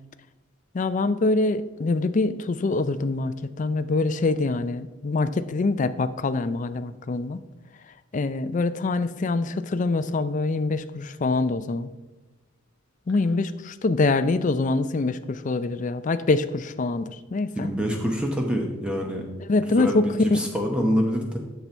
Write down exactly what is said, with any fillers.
Ya ben böyle leblebi tozu alırdım marketten ve böyle şeydi yani. Market dediğim de bakkal, yani mahalle bakkalından. Ee, böyle tanesi yanlış hatırlamıyorsam böyle yirmi beş kuruş falan da o zaman. Ama yirmi beş kuruş da değerliydi o zaman. Nasıl yirmi beş kuruş olabilir ya? Belki beş kuruş falandır. Neyse. yirmi beş kuruşa tabii yani Evet, değil mi? güzel Çok bir cips kıymetli. falan alınabilirdi.